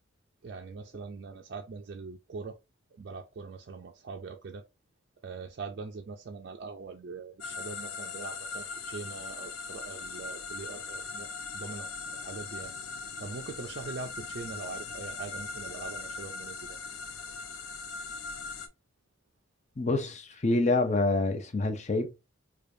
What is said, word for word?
يعني مثلًا أنا ساعات بانزل كورة، بالعب كورة مثلًا مع أصحابي أو كده، آآ ساعات بانزل مثلًا على القهوة ل للشباب مثلًا بنلعب مثلًا كوتشينة أو الطر البلي دومينو الحاجات دي يعني. طب ممكن ترشح لي لعب كوتشينة لو عارف أي حاجة ممكن أبقى ألعبها مع الشباب أمّا ننزل يعني؟ بص، في لعبة اسمها الشايب.